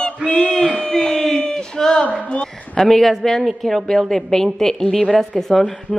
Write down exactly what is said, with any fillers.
Amigas, vean mi kettlebell de veinte libras, que son